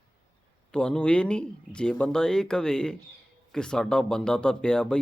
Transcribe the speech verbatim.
ਤੁਹਾਨੂੰ ਇਹ ਨਹੀਂ, ਜੇ ਬੰਦਾ ਇਹ ਕਵੇ ਕਿ ਸਾਡਾ ਬੰਦਾ ਤਾਂ ਪਿਆ ਬਈ